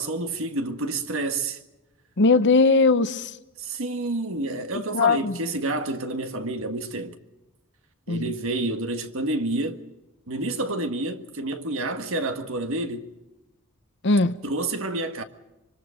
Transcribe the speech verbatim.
no fígado por estresse. Meu Deus! Sim, é, é o que eu falei, porque esse gato ele tá na minha família há muito tempo. Ele Uhum. veio durante a pandemia, no início da pandemia, porque minha cunhada, que era a tutora dele, Hum. trouxe para minha casa.